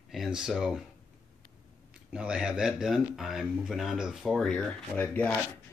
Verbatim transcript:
And so now that I have that done, I'm moving on to the floor here. What I've got